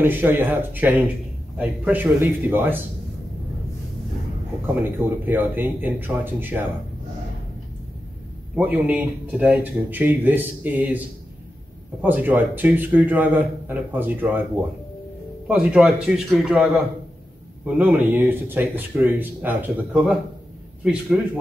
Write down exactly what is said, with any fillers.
I'm going to show you how to change a pressure relief device, or commonly called a P R D, in Triton shower. What you'll need today to achieve this is a Posi-Drive two screwdriver and a Posi-Drive one. Posi-Drive two screwdriver we'll normally use to take the screws out of the cover. Three screws.